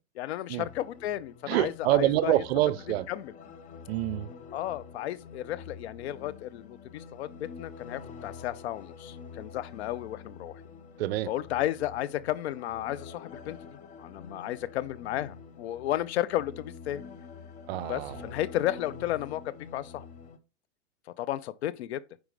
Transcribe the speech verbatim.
يعني أنا مش إمم. هاركبه تاني، فأنا عايز آه، ده عايز مرّة بقى إيه وخلاص صاحبنا يعني. يكمّل. إمم. آه، فعايز الرحلة يعني هي لغاية الأوتوبيس لغاية بيتنا كان هياخد بتاع ساعة، ساعة ونُص، كان زحمة أوي وإحنا مروّحين، تمام. فقُلت عايز عايز أكمّل مع عايز أصاحب البنت دي، أنا ما عايز أكمّل معاها و وأنا مش هاركب الأوتوبيس تاني، بس، آه. فنهاية الرحلة قُلت لها: "أنا معجب بيكِ وعايز أصاحبِك." فطبعًا صدّتني جدًا.